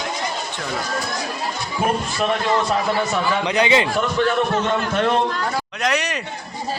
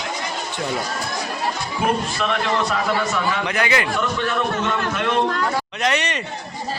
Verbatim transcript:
ચલો ખૂબ સરસ એવો સાધન સાધન મજા આવી ગઈ સરસ મજાનો પ્રોગ્રામ થયો મજા આવી